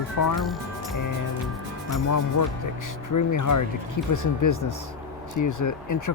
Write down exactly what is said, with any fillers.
farm, and my mom worked extremely hard to keep us in business. She was an integral